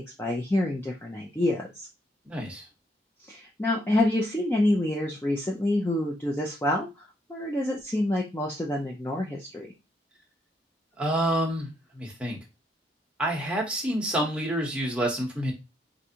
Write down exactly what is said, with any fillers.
by hearing different ideas. Now, have you seen any leaders recently who do this well, or does it seem like most of them ignore history? Um, let me think. I have seen some leaders use lesson from hi-